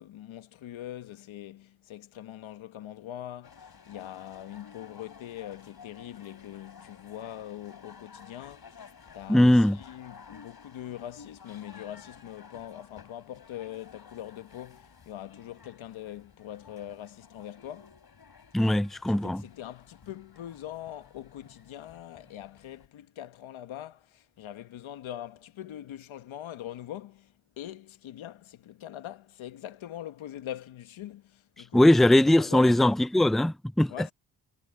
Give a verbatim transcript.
monstrueuse, c'est c'est extrêmement dangereux comme endroit. Il y a une pauvreté euh, qui est terrible et que tu vois au, au quotidien. Tu as aussi Hmm. beaucoup de racisme, mais du racisme, peu, im- enfin, peu importe euh, ta couleur de peau, il y aura toujours quelqu'un de- pour être euh, raciste envers toi. Ouais, je Et comprends. c'était un petit peu pesant au quotidien. Et après plus de quatre ans là-bas, j'avais besoin d'un petit peu de, de changement et de renouveau. Et ce qui est bien, c'est que le Canada, c'est exactement l'opposé de l'Afrique du Sud. Du coup, Oui, j'allais dire, ce sont les franchement, antipodes, hein. ouais,